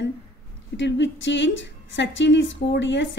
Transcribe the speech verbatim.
It will be changed. Sachin is scored here